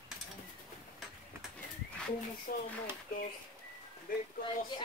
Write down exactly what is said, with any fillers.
Como somos dos de cosas.